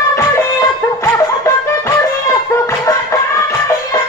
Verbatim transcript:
(no speech)